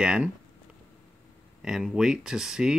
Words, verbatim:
again and wait to see.